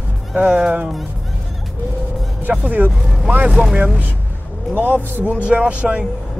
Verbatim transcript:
Uh, já fazia mais ou menos nove segundos zero a cem.